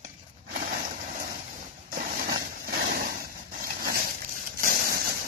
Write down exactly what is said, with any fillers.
(no speech)